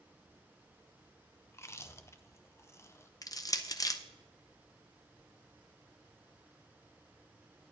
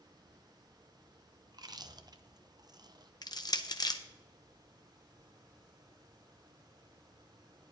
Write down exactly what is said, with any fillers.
(no speech)